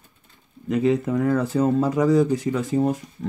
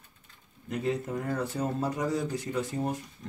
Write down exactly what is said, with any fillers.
ya que de esta manera lo hacemos más rápido que si lo hacemos